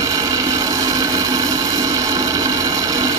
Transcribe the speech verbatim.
(no speech)